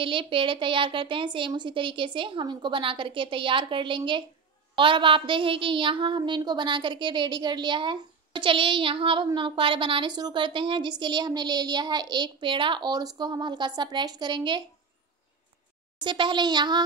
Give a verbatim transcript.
के लिए पेड़े तैयार करते हैं। सेम उसी तरीके से हम इनको बना करके तैयार कर लेंगे। और अब आप देखें कि यहाँ हमने इनको बना करके रेडी कर लिया है। तो चलिए यहाँ अब हम नमकपारे बनाने शुरू करते हैं, जिसके लिए हमने ले लिया है एक पेड़ा और उसको हम हल्का सा प्रेस करेंगे। इससे पहले यहाँ